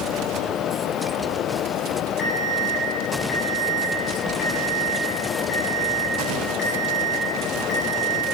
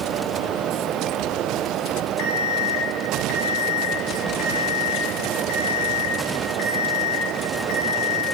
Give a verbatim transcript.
(no speech)